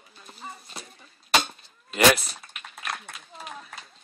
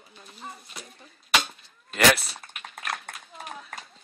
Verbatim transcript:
Yes.